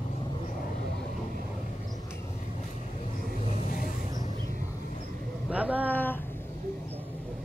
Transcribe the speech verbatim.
Bye bye.